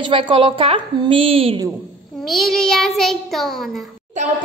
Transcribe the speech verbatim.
A gente vai colocar milho. Milho e azeitona. Então,